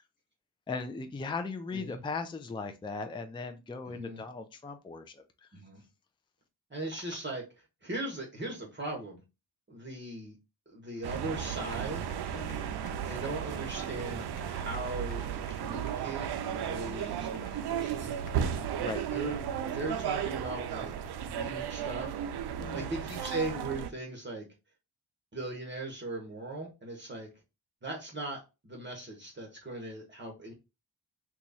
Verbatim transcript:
And y how do you read a Mhm. passage like that and then go into Mhm. Donald Trump worship? Mhm. And it's just like, here's the here's the problem. The the other side, they don't understand how to communicate through some emotion. Like, Right. they're they're talking about, like, huge stuff. Like, they keep saying weird things like, "Billionaires are immoral," and it's like, that's not the message that's going to help any